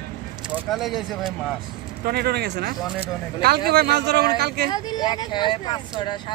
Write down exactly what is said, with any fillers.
সকালে গেছে ভাই মাছ টনে টনে গেছে না টনে টনে কালকে ভাই মাছ ধরা মানে কালকে এক পাঁচ ছয়টা